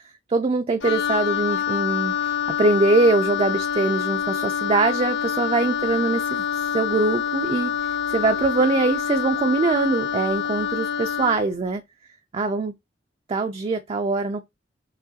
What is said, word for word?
Todo mundo tá interessado em em aprender ou jogar beach tênis junto na sua cidade, aí a pessoa vai entrando nesse seu grupo e você vai aprovando, e aí vocês vão combinando, é, encontros pessoais, né? Ah, vamos tal dia, tal hora no